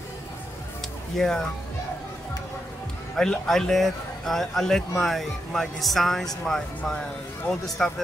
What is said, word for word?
Yeah, I, I let I, I let my my designs, my my all the stuff that